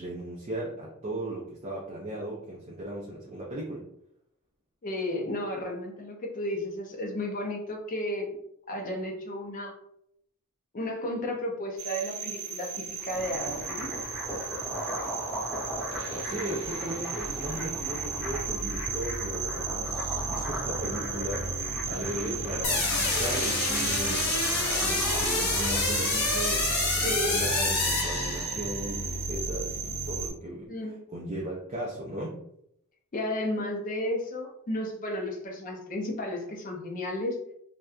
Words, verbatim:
renunciar a todo lo que estaba planeado, que nos enteramos en la segunda película. Eh, no, realmente lo que tú dices es, es muy bonito que hayan hecho una, una contrapropuesta de la película típica de Adam, ¿no? Sí, exactamente. Si no me equivoco, creo que el director eh, hizo esta película a ver para utilizar el cine de la contaminación, princesas y todo lo que Mm. conlleva el caso, ¿no? Y además de eso, nos, bueno, los personajes principales que son geniales,